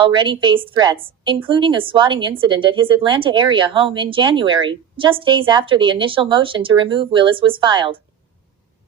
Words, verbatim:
already faced threats, including a swatting incident at his Atlanta area home in January, just days after the initial motion to remove Willis was filed.